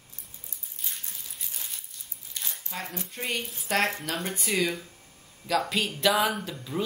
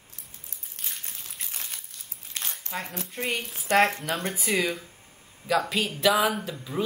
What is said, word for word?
Pack number three, stack number two. Got Pete Dunne, the Bruce.